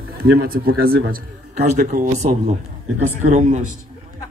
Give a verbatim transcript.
Nie ma co pokazywać. Każde koło osobno. Jaka skromność.